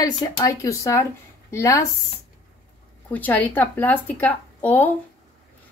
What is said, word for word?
Hay que usar las cucharitas plásticas o